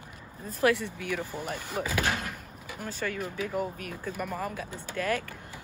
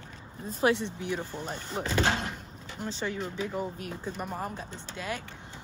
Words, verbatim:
This place is beautiful. Like, look, I'm gonna show you a big old view because my mom got this deck